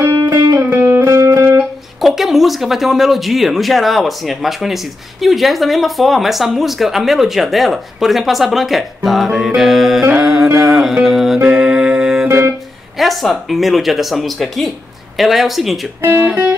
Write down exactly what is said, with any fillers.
Qualquer música vai ter uma melodia, no geral, assim, as mais conhecidas. E o jazz da mesma forma, essa música, a melodia dela, por exemplo, Asa Branca é... Essa melodia dessa música aqui, ela é o seguinte...